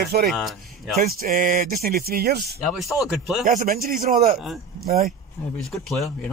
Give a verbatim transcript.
Sorry. Uh, yeah. Since uh, just nearly three years. Yeah, but he's still a good player. He had some injuries and all that. Uh, Aye. Yeah, but he's a good player, you know.